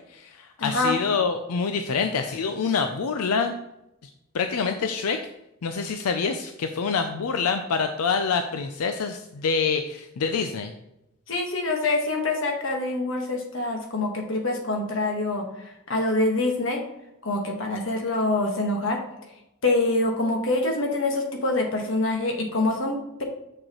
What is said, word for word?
Ha Ajá. sido muy diferente, ha sido una burla. Prácticamente Shrek, no sé si sabías que fue una burla para todas las princesas de, de Disney. Sí, sí, lo sé, siempre saca DreamWorks estas como que películas contrario a lo de Disney, como que para hacerlos enojar, pero como que ellos meten esos tipos de personaje y como son